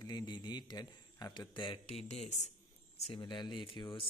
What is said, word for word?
deleted after thirty days. Similarly, if you